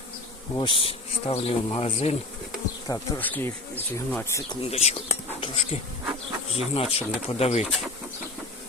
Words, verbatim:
Ось ставлю в магазин. Так, трошки їх зігнати, секундочку. Трошки зігнати, щоб не подавити.